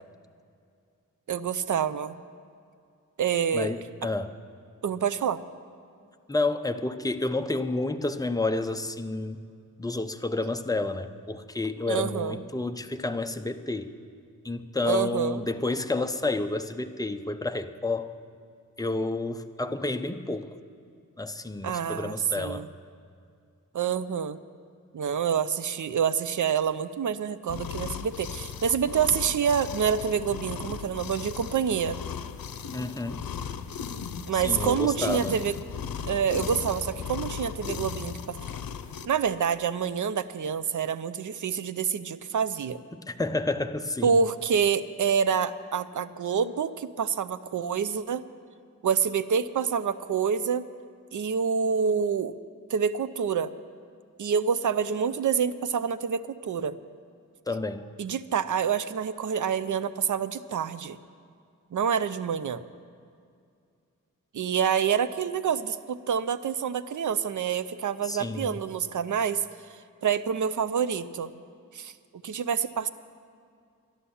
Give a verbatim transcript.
Eu gostava. Mas, É... ah, Não pode falar. não, é porque eu não tenho muitas memórias assim dos outros programas dela, né? Porque eu era Aham, muito de ficar no S B T. Então, aham. depois que ela saiu do S B T e foi pra Record, eu acompanhei bem pouco, assim, os Ah, programas dela. sim. Aham. Não, eu assisti, eu assistia ela muito mais na Record do que no S B T. No S B T eu assistia, não era T V Globinho, como que era? No Bom Dia e Companhia. Uhum. Mas Sim, eu como tinha gostava. T V. É, eu gostava, só que como tinha T V Globinho que passava. Na verdade, a manhã da criança era muito difícil de decidir o que fazia. Sim. Porque era a, a Globo que passava coisa, o S B T que passava coisa e o T V Cultura. E eu gostava de muito desenho que passava na T V Cultura. Também. E de tarde, eu acho que na Record a Eliana passava de tarde, não era de manhã. E aí era aquele negócio disputando a atenção da criança, né? Aí eu ficava zapeando Sim. nos canais pra ir pro meu favorito. O que tivesse passado.